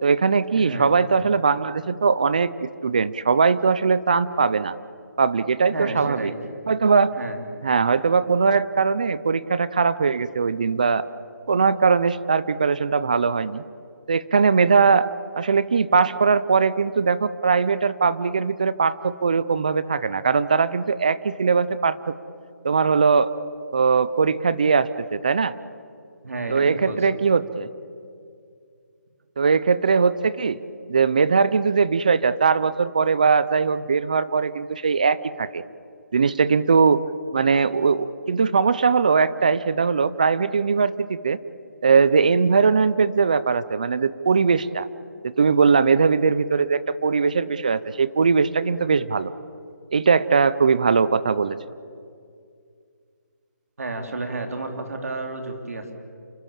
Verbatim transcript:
তো এখানে কি হ্যাঁ, সবাই তো আসলে বাংলাদেশে তো অনেক স্টুডেন্ট। সবাই তো আসলে চান্স পাবে না। পাবলিক এটাই তো হ্যাঁ, সেটাই। স্বাভাবিক। হয়তোবা হ্যাঁ, হ্যাঁ, হয়তোবা কোনো এক কারণে পরীক্ষাটা খারাপ হয়ে গেছে ঐদিন বা কোনো এক কারণে স তার প্রিপারেশনটা ভালো হয়নি। তো এখানে মেধা আসলে কি পাস করার পরে কিন্তু দেখো প্রাইভেট আর পাবলিক এর ভিতরে পার্থক্য ওইরকমভাবে থাকে না। কারণ তারা কিন্তু একই সিলেবাসে পার্থক তোমার হলো ও পরীক্ষা দিয়ে আসতেছে, তাই না? হ্যাঁ, তো এটা ঠিক এক্ষেত্রে বলছো। কি হচ্ছে? তো এক্ষেত্রে হচ্ছে কি যে মেধার কিন্তু যে বিষয়টা চার বছর পরে বা যাই হোক বের হওয়ার পরে কিন্তু সেই একই থাকে। জিনিসটা কিন্তু মানে ও কিন্তু সমস্যা হলো একটাই সেটা হলো প্রাইভেট ইউনিভার্সিটিতে এ যে এনভায়রনমেন্ট এর যে ব্যাপার আছে মানে যে পরিবেশটা যে তুমি বললা মেধাবীদের ভিতরে যে একটা পরিবেশের বিষয় আছে সেই পরিবেশটা কিন্তু বেশ ভালো। এইটা একটা খুবই ভালো কথা বলেছো। হ্যাঁ, আসলে হ্যাঁ, তোমার কথাটারও যুক্তি আছে।